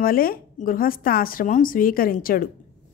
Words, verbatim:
వలె గృహస్థాశ్రమం స్వీకరించడు.